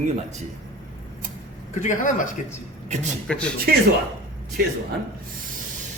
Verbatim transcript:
이게 맞지. 그 중에 하나는 맛있겠지. 그치. 음, 최소한 최소한